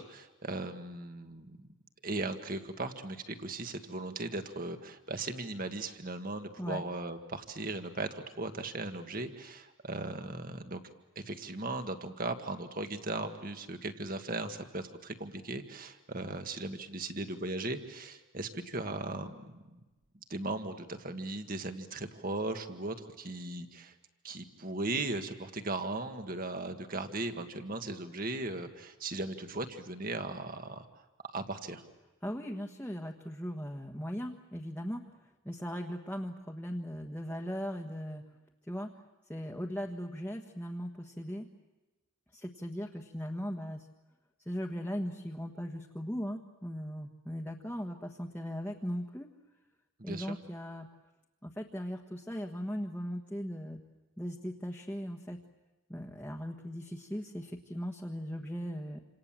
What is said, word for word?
Hem et en quelque part, tu m'expliques aussi cette volonté d'être, heu, bah, assez minimaliste finalement, de Ouais. pouvoir, heu, partir et ne pas être trop attaché à un objet. Heu, donc effectivement, dans ton cas, prendre trois guitares plus, heu, quelques affaires, ça peut être très compliqué, heu, si jamais tu décidais de voyager. Est-ce que tu as, mmh, des membres de ta famille, des amis très proches ou autres qui qui pourraient, heu, se porter garant de la de garder éventuellement ces objets, heu, si jamais toutefois tu venais à à partir? Ah oui, bien sûr, il y aurait toujours, heu, moyen, évidemment, mais ça règle pas mon problème de de valeur et de tu vois? C'est au-delà de l'objet finalement possédé, c'est de se dire que finalement, bah, c ces objets-là, ils nous suivront pas jusqu'au bout, hein. On est on est d'accord? On va pas s'enterrer avec non plus et Bien sûr. donc il y a en fait, derrière tout ça, il y a vraiment une volonté de de se détacher, en fait. Heu, alors le plus difficile, c'est effectivement sur des objets, heu